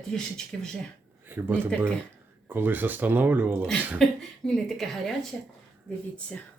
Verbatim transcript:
трішечки вже. Хіба не тебе таке... колись останавливало? Ні, не таке гаряче. Дивіться,